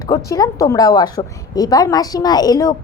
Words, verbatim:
করছিলাম, তোমরাও আসো। এবার মাসিমা এলো